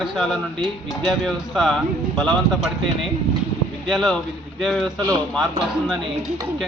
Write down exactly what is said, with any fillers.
పాఠశాల నుండి విద్యా వ్యవస్థ బలవంత పడితేనే విద్యలో విద్యా వ్యవస్థలో మార్పు వస్తుందని